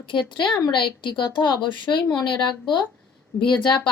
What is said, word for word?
ক্ষেত্রে আমরা একটি কথা অবশ্যই মনে রাখব, ভেজা